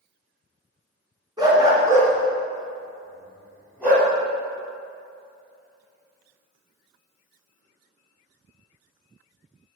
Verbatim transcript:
(no speech)